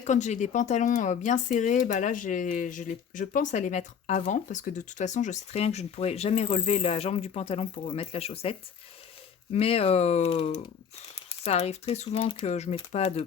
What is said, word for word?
quand j'ai des pantalons euh, bien serrés, bah là, j'ai, je, les, je pense à les mettre avant, parce que de toute façon, je sais très bien que je ne pourrai jamais relever la jambe du pantalon pour mettre la chaussette. Mais euh, ça arrive très souvent que je ne mette pas de